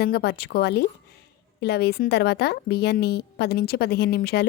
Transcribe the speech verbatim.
విధంగా పరుచుకోవాలి. ఇలా వేసిన తర్వాత బియ్యాన్ని పది నుంచి పదిహేను నిమిషాలు